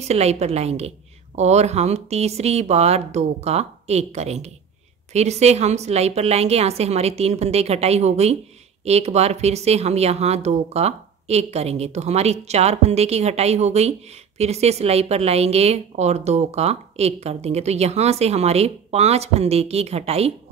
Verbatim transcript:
सिलाई पर लाएंगे और हम तीसरी बार दो का एक करेंगे। फिर से हम सिलाई पर लाएंगे, यहाँ से हमारे तीन फंदे घटाई हो गई। एक बार फिर से हम यहाँ दो का एक करेंगे तो हमारी चार फंदे की घटाई हो गई। फिर से सिलाई पर लाएंगे और दो का एक कर देंगे तो यहाँ से हमारे पांच फंदे की घटाई